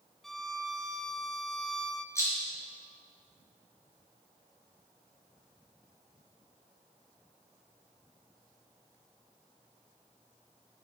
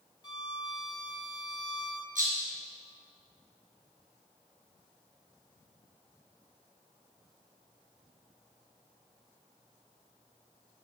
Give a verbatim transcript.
(no speech)